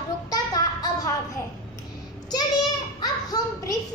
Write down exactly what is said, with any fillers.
जागरूकता का अभाव है। चलिए अब हम ब्रीफ